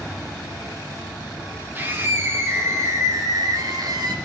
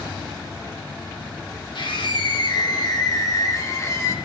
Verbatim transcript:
(no speech)